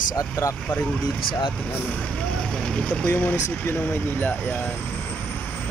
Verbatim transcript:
At track pa rin dito sa ating ano. Yan, dito po yung munisipyo ng Maynila. Yan.